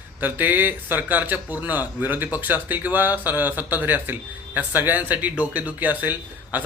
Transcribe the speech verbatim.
तर ते सरकारच्या पूर्ण विरोधी पक्ष असतील किंवा सर सत्ताधारी असतील ह्या सगळ्यांसाठी डोकेदुखी असेल असं